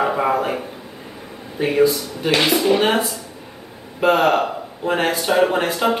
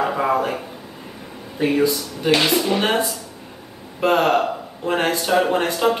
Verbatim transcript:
about like the use the usefulness. But when I started when I stopped